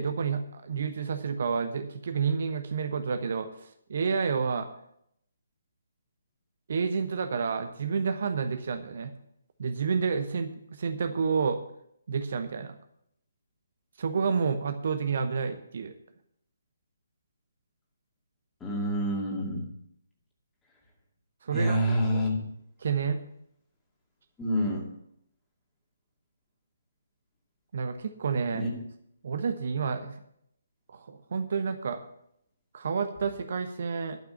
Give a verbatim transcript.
どこに流通させるかは結局人間が決めることだけど、エーアイ はエージェントだから自分で判断できちゃうんだよね。で、自分で選択をできちゃうみたいな。そこがもう圧倒的に危ないっていう。うーん。それが懸念。うん。なんか結構ね、ね俺たち今、ほ本当になんか変わった世界線